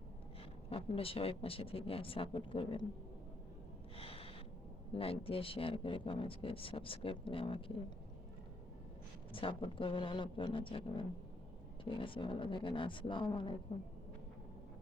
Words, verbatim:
আপনারা সবাই পাশে থেকে সাপোর্ট করবেন, লাইক দিয়ে শেয়ার করে কমেন্টস করে সাবস্ক্রাইব করে আমাকে সাপোর্ট করবেন, অনুপ্রেরণা জাগাবেন। ঠিক আছে, ভালো থাকেন। আসসালামু আলাইকুম।